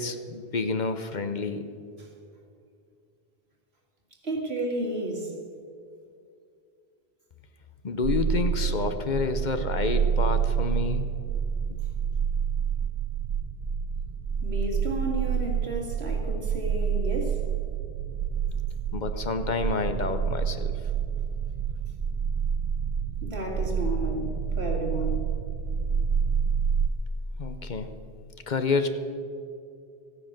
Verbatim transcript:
It's beginner friendly. It really is. Do you think software is the right path for me? Based on your interest, I could say yes. But sometimes I doubt myself. That is normal for everyone. Okay. Career